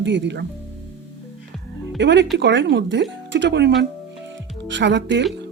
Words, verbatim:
দিয়ে দিলাম। এবার একটি কড়াইয়ের মধ্যে কিছুটা পরিমাণ সাদা তেল